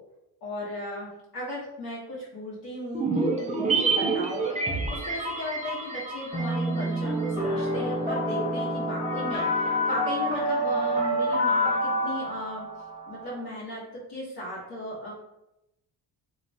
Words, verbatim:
और अ, अगर मैं कुछ भूलती हूँ तो तुम मुझे बताओ। इस तरह से क्या होता है कि बच्चे हमारे कल्चर को समझते हैं और देखते हैं कि वाक़ई में वाक़ई में मतलब अ, मेरी माँ कितनी अ, मतलब मेहनत के साथ अ